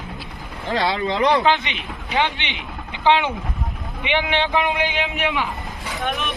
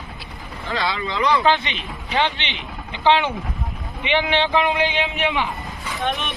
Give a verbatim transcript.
અરે હારું હાલો એકાસી છ્યાસી એકાણું તેર ને એકાણું લઈ એમ જેમાં ચાલો